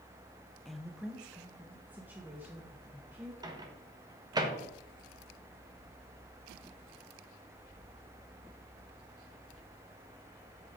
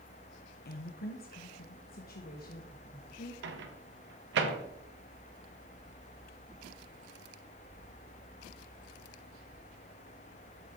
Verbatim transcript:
angry situation of